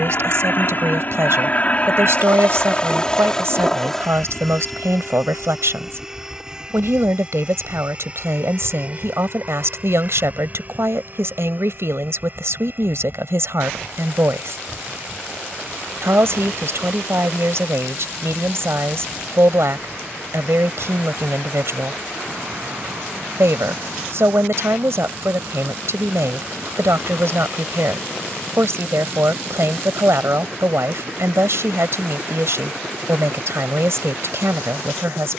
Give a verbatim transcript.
a sudden degree of pleasure, but their story of suffering quite as suddenly caused the most painful reflections. When he learned of David's power to play and sing, he often asked the young shepherd to quiet his angry feelings with the sweet music of his harp and voice. Charles Heath was twenty-five years of age, medium size, full black, a very keen-looking individual. Favor. So when the time was up for the payment to be made, the doctor was not prepared. Horsey therefore claimed the collateral, the wife, and thus she had to meet the issue, or make a timely escape to Canada with her husband.